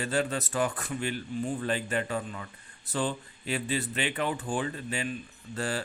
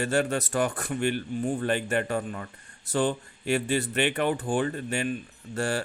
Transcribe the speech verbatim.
whether the stock will move like that or not. So if this breakout hold, then the